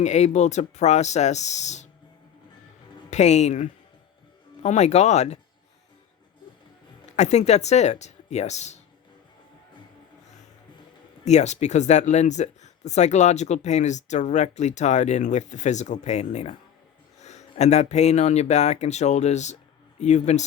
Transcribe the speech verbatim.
able to process pain. Oh my God. I think that's it. Yes. Yes, because that lends it. The psychological pain is directly tied in with the physical pain, Lena. And that pain on your back and shoulders, you've been